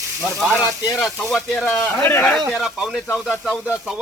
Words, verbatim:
बारह तेरह सव्वा तेरह तेरह पौने चौदह चौदह सव्वा